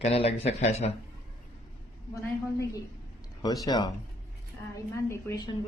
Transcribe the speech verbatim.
কেনে লাগিছে খাইছা বনাই হল নেকি হৈছে আ ইমান ডেকোৰেশন